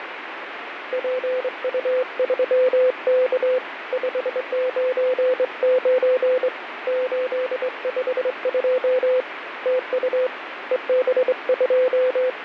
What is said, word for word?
(no speech)